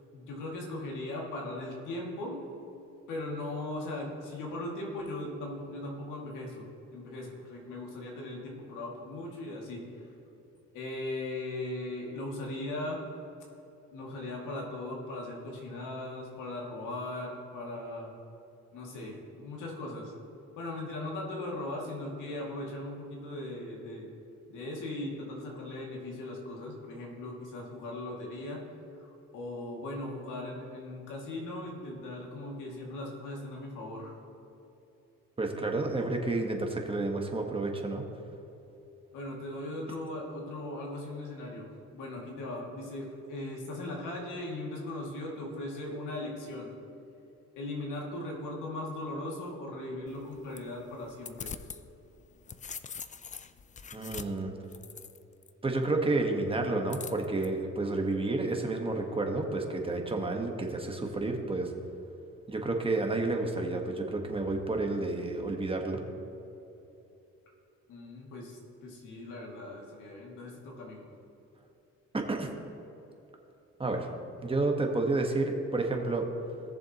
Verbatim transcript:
Yo creo que escogería parar el tiempo, pero no, o sea, si yo paro el tiempo, yo tampoco, yo tampoco envejezco, envejezco. O sea, me gustaría tener el tiempo parado por mucho y así. Eh, lo usaría, lo usaría para todo, para hacer cochinadas, para robar, para, no sé, muchas cosas. Bueno, mentira, no tanto lo de robar, sino que aprovechar un poquito de, de, de eso y tratar de sacarle beneficio a las cosas. Por ejemplo, quizás jugar la lotería o, bueno, jugar en, en un casino, intentar como que siempre las cosas estén a mi favor. Pues claro, habría que intentar sacarle el máximo provecho, ¿no? Bueno, te doy otro, otro, algo así, un escenario. Bueno, aquí te va. Dice, eh, estás en la calle y un desconocido te ofrece una elección. Eliminar tu recuerdo más doloroso o revivirlo con claridad para siempre. Mm, Pues yo creo que eliminarlo, ¿no? Porque pues revivir ese mismo recuerdo, pues que te ha hecho mal, que te hace sufrir, pues yo creo que a nadie le gustaría, pues yo creo que me voy por el de olvidarlo. Mm, pues, pues sí, la verdad, es que entonces te toca, amigo. A ver, yo te podría decir, por ejemplo,